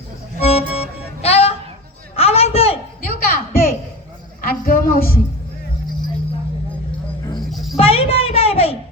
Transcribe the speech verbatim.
काय आवाज दे देऊ का दे अगं मावशी बाई बाई बाई बाई